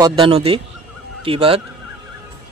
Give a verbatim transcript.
পদ্মা নদী, টিবাদ।